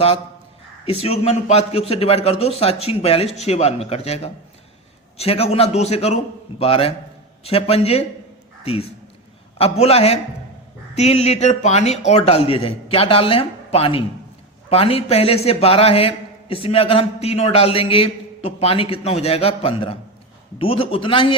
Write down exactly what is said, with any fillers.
सात। इस युग्म अनुपात के योग से डिवाइड कर दो, सात छींक बयालीस, छह बार में कट जाएगा। छह का गुना दो से करो बारह, छह पंजे तीस। अब बोला है तीन लीटर पानी और डाल दिया जाए। क्या डाल रहे हैं हम? पानी। पानी पहले से बारह है, इसमें अगर हम तीन और डाल देंगे तो पानी कितना हो जाएगा? पंद्रह। दूध उतना ही